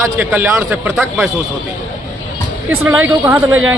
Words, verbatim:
आज के कल्याण से पृथक महसूस होती है। इस लड़ाई को कहाँ तक ले जाएंगे?